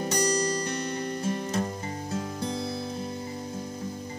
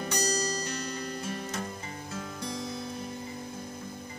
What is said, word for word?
(no speech)